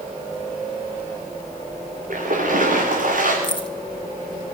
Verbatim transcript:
(no speech)